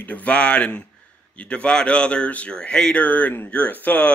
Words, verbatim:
You divide and you divide others. You're a hater and you're a thug.